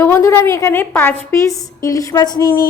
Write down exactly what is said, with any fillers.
তো বন্ধুরা আমি এখানে পাঁচ পিস ইলিশ মাছ নিয়ে নিই।